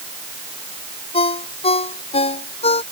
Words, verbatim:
(no speech)